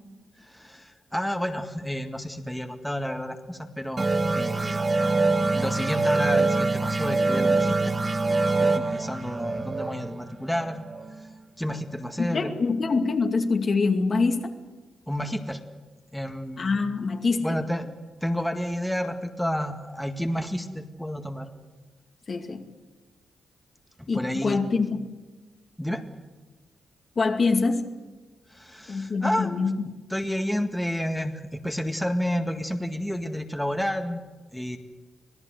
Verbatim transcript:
Ah, bueno, eh, no sé si te había contado la verdad las cosas, pero eh, lo siguiente ahora, el siguiente paso es estudiar un magíster. Estoy pensando en dónde voy a matricular, qué magíster va a ¿Un qué? ser. ¿Un qué? ¿Un qué? No te escuché bien. ¿Un bajista? Un magíster. Em, Ah, magíster. bueno, te- tengo varias ideas respecto a, a qué magíster puedo tomar. Sí, sí. Por ¿Y cuál ahí, piensas? dime. ¿Cuál piensas? ¿Cuál piensas en Ah, mente? estoy ahí entre especializarme en lo que siempre he querido, que es derecho laboral, y